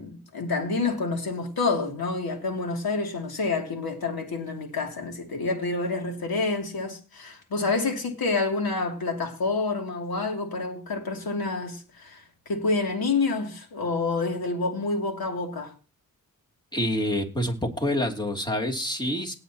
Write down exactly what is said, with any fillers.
en Tandil nos conocemos todos, ¿no? Y acá en Buenos Aires yo no sé a quién voy a estar metiendo en mi casa, necesitaría pedir varias referencias. ¿Vos sabés si existe alguna plataforma o algo para buscar personas que cuiden a niños o es del bo- muy boca a boca? Eh, pues un poco de las dos, ¿sabes? Sí,